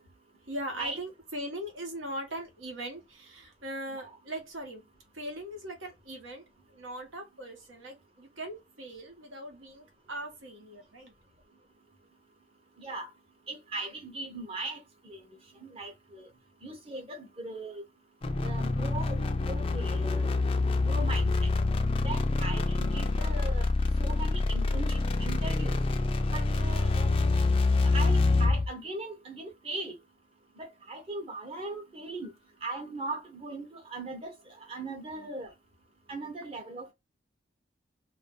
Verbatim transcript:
Yeah, I I think failing is not an event. Uh, like, sorry, failing is like an event, not a person. Like, you can fail without being a failure, right? Yeah, if I will give my explanation, like uh, you say the gr- the grow grow, uh, grow mindset, then I will give the so many interview, interviews, but uh, I I again and again fail. But I think why I am failing, I am not going to another s- another another level of